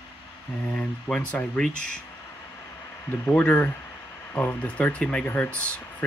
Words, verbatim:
And once I reach the border of the thirteen megahertz